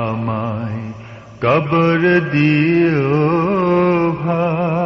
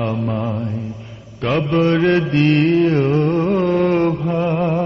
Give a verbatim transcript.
আমায় কবর দিও ভাই।